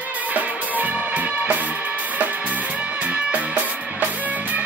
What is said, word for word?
(no speech)